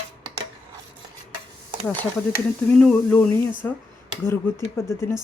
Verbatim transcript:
तर अशा पद्धतीने तुम्ही नो लोणी असं घरगुती पद्धतीने